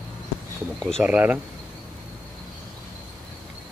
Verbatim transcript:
como cosa rara.